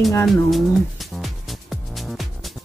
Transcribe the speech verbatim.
ano